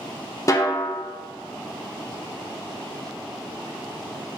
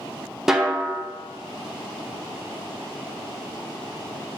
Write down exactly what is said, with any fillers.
(no speech)